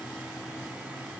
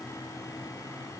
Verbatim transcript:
(no speech)